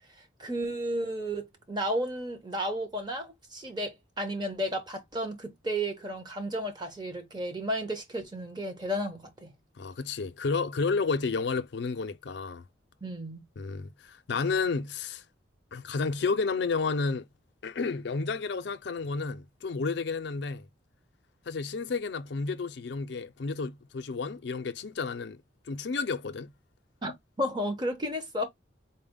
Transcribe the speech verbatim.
그 나온 나오거나 혹시 내 아니면 내가 봤던 그때의 그런 감정을 다시 이렇게 리마인드 시켜주는 게 대단한 것 같아. 아, 그치. 그러, 그러려고 이제 영화를 보는 거니까. 음, 음, 나는 가장 기억에 남는 영화는 명작이라고 생각하는 거는 좀 오래되긴 했는데, 사실 신세계나 범죄도시 이런 게, 범죄도시 원? 이런 게 진짜 나는 좀 충격이었거든? 어, 그렇긴 했어.